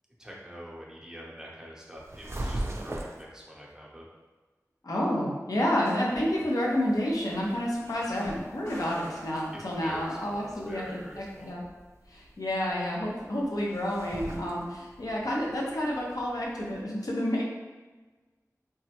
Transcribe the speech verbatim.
techno and E D M and that kind of stuff. It was just the perfect mix when I found it. Oh, yeah, that thank you for the recommendation. I'm kinda surprised I haven't heard about it now It until now. is. I'll It's absolutely have to very check it out. Yeah, yeah, hope hopefully growing. Um, yeah, kind of that's kind of a callback to the to the main